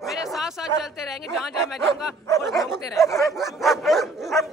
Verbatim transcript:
मेरे साथ साथ चलते रहेंगे, जहाँ जहाँ मैं जाऊँगा और घूमते रहेंगे।